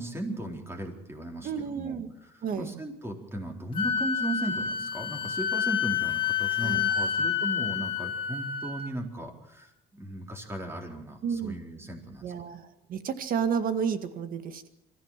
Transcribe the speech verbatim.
銭湯に行かれるって言われましうたけども、んうんうん。はそのい。銭湯ってのはどんな感じの銭湯なんですか？なんかスーパー銭湯みたいな形なのか、それともなんか本当になんか、うん、昔からあるような、うん。そういう銭湯なんいや、すか？めちゃくちゃ穴場のいいところででして。